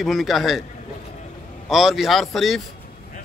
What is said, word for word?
भूमिका है और बिहार शरीफ